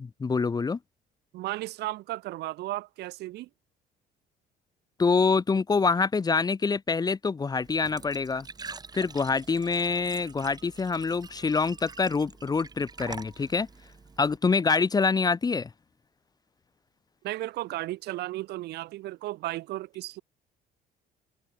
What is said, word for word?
बोलो बोलो। मानिसराम का करवा दो आप कैसे भी। तो तुमको वहां पे जाने के लिए पहले तो गुवाहाटी आना पड़ेगा। फिर गुवाहाटी में गुवाहाटी से हम लोग शिलोंग तक का रोड रोड ट्रिप करेंगे, ठीक है। अगर तुम्हें गाड़ी चलानी आती है? नहीं, मेरे को गाड़ी चलानी तो नहीं आती, मेरे को बाइक और इस